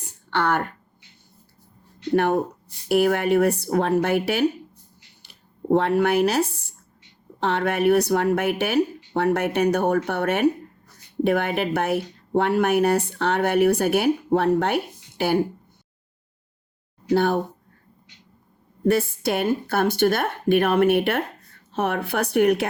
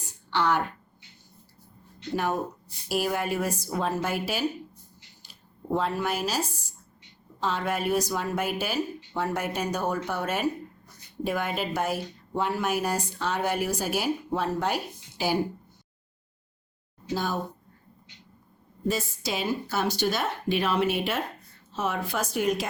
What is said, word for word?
R. Now A value is one by ten. one minus R value is one by ten. one by ten the whole power n divided by one minus R value is again one by ten. Now this ten comes to the denominator, or first we will calculate